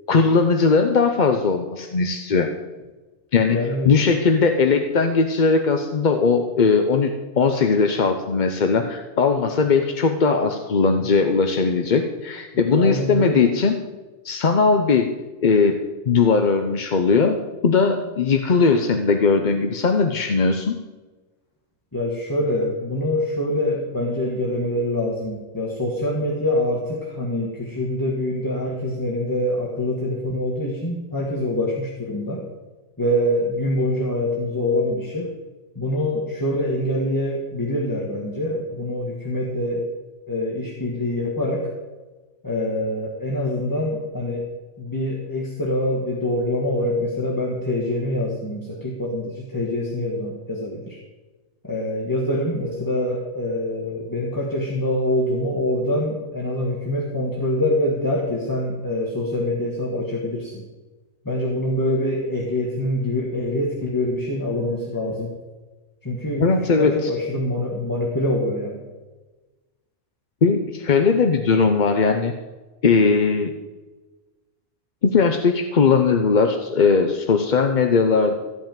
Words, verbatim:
kullanıcıların daha fazla olmasını istiyor. Yani bu şekilde elekten geçirerek aslında o on üç on sekiz yaş altını mesela almasa belki çok daha az kullanıcıya ulaşabilecek. E bunu istemediği için sanal bir e, duvar örmüş oluyor. Bu da yıkılıyor senin de gördüğün gibi. Sen ne düşünüyorsun? Ya şöyle, bunu şöyle bence engellemeleri lazım. Ya sosyal medya artık hani küçüğünde büyüğünde herkesin elinde akıllı telefonu olduğu için herkese ulaşmış durumda. Ve gün boyunca hayatımızda olan bir şey. Bunu şöyle engelleyebilirler bence. Bunu hükümetle e, işbirliği yaparak ee, en azından hani bir ekstra bir doğrulama olarak mesela ben T C'mi yazdım. Mesela Türk vatandaşı T C'sini yaz- yazabilir. Ee, yazarım mesela e, benim kaç yaşında olduğumu oradan en azından hükümet kontrol eder ve der ki sen e, sosyal medya hesabı açabilirsin. Bence bunun böyle bir ehliyetinin gibi ehliyet gibi böyle bir şeyin alınması lazım. Çünkü Evet, küçükler çok evet. aşırı mani- manipüle oluyor yani. Bir- Şöyle de bir durum var yani e, bu yaştaki kullanıcılar e, sosyal medyalar